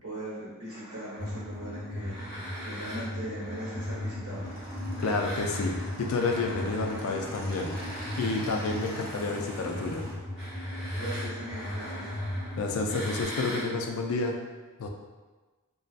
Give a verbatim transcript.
poder visitar esos lugares que realmente merecen ser visitados. Claro que sí. Y tú eres bienvenido a mi país también. Y también me encantaría visitar el tuyo. Gracias. Gracias a todos. Espero que tengas un buen día. No.